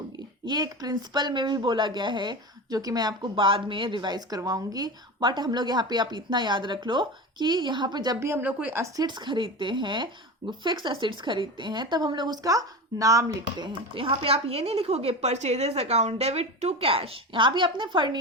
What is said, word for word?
होगी। ये एक प्रिंसिपल में भी बोला गया है जो कि मैं आपको बाद में रिवाइज करवाऊंगी, बट हम लोग यहाँ पे आप इतना याद रख लो कि यहाँ पे जब भी हम लोग कोई एसेट्स खरीदते हैं, फिक्स एसेट्स खरीदते हैं, तब हम लोग उसका नाम लिखते हैं। तो यहाँ पे आप ये नहीं लिखोगे purchases account debit to cash, यहाँ भी आपने फर्नीचर